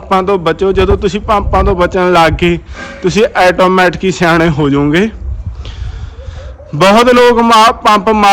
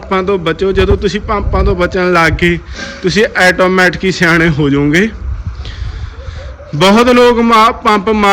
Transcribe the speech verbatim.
ਪਾਪਾਂ ਤੋਂ ਬਚੋ। ਜਦੋਂ ਤੁਸੀਂ ਪਾਪਾਂ ਤੋਂ ਬਚਣ ਲੱਗ ਗਏ ਤੁਸੀਂ ਆਟੋਮੈਟਿਕ ਹੀ ਸਿਆਣੇ ਹੋ ਜਾਓਗੇ। ਬਹੁਤ ਲੋਕ ਮਾਂ ਪੰਪ